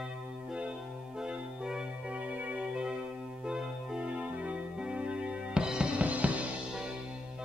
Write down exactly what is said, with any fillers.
(no speech)